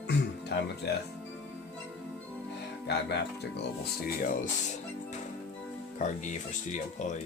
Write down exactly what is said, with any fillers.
Time of Death, God Map to Global Studios, card key for studio employees.